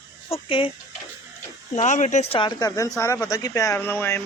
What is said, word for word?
okay ਨਾ ਬੇਟੇ start ਕਰ ਦੇਣ, ਸਾਰਾ ਪਤਾ ਕਿ ਪਿਆਰ ਨਾਲ ਆਏ